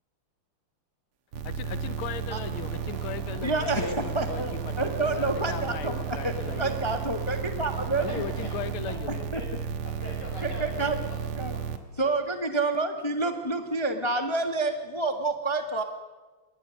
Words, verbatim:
Acin acin kau yang lagi, acin kau yang lagi. Đâu đâu phát cả thùng, phát cả thùng cái cái nào nữa. Acin kau yang lagi. Cái cái cái. So các cái giờ nói khi lúc lúc here, nào luôn lên, mua mua quái trọ.